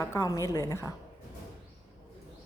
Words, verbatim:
เก้าเมตรเลยนะคะ